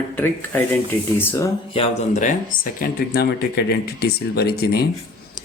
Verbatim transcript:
Trick ಐಡೆಂಟಿಟೀಸು ಯಾವುದಂದರೆ second trigonometric identities ಇಲ್ಲಿ ಬರಿತೀನಿ.